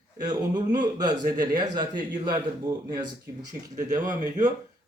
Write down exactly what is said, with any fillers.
E, onurunu da zedeleyen, zaten yıllardır bu ne yazık ki bu şekilde devam ediyor.